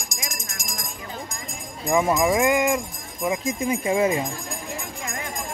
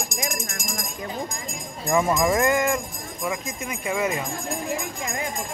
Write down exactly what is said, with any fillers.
Ya vamos a ver. Por aquí tienen que haber ya.